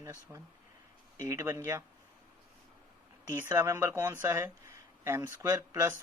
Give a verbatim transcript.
Minus one, eight बन गया। तीसरा मेंबर कौन सा है, एम स्क्वायर प्लस